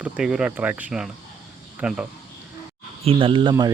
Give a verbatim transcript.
പ്രത്യേക ഒരു അട്രാക്ഷനാണ്. കണ്ടോ, ഈ നല്ല മഴ